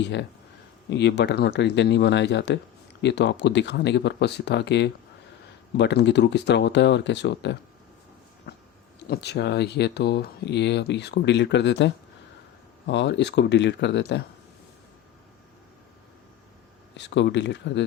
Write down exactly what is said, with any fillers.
है, ये बटन वटन इतने नहीं बनाए जाते। ये तो आपको दिखाने के पर्पज़ से था कि बटन के थ्रू किस तरह होता है और कैसे होता है। अच्छा, ये तो ये अभी इसको डिलीट कर देते हैं और इसको भी डिलीट कर देते हैं, इसको भी डिलीट कर देते हैं।